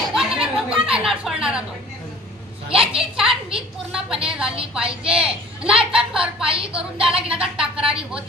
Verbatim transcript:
याची छानबीन पूर्णपणे झाली पाहिजे, नाहीतर भरपाई करून द्यायला की आता तक्रारी होत